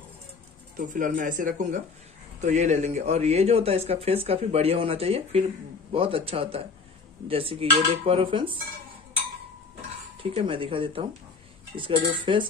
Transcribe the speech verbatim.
तो फिलहाल मैं ऐसे रखूंगा, तो ये ले लेंगे। और ये जो होता है इसका फेस काफी बढ़िया होना चाहिए, फिर बहुत अच्छा होता है। जैसे कि ये देख पा रहे हो फ्रेंड्स, ठीक है, मैं दिखा देता हूँ। इसका जो फेस